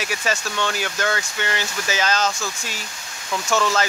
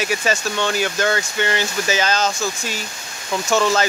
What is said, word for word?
Make a testimony of their experience with the I O S O T from Total Life